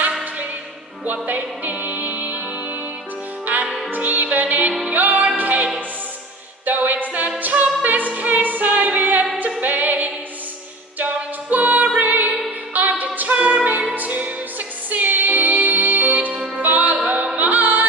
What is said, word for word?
exactly what they need. And even in your case, though it's the toughest case I've yet to face, don't worry, I'm determined to succeed. Follow my